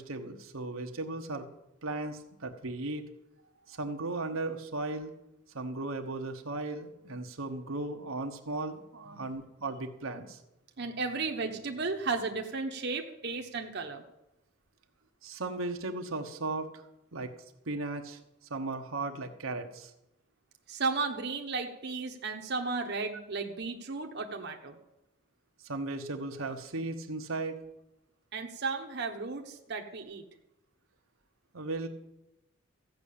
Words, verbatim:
vegetables. So vegetables are plants that we eat. Some grow under soil, some grow above the soil, and some grow on small on, or big plants. And every vegetable has a different shape, taste, and color. Some vegetables are soft like spinach, some are hard like carrots. Some are green like peas, and some are red like beetroot or tomato. Some vegetables have seeds inside. And some have roots that we eat. Well,